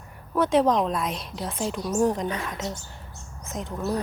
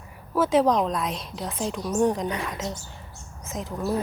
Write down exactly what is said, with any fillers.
ว่าแต่เว้าหลายเดี๋ยวใส่ถุงมือกันนะคะเด้อใส่ถุงมือ